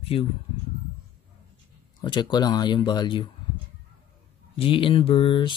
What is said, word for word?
view. O check ko lang ha yung value. G inverse